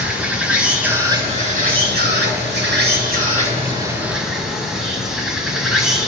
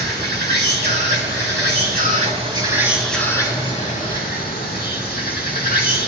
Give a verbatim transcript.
(no speech)